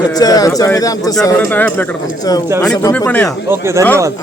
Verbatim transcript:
आहे आपल्याकडे आणि तुम्ही पण या. ओके, धन्यवाद.